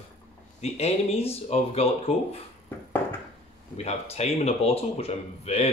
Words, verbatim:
The enemies of Gullet Cove. We have time in a bottle, which I'm very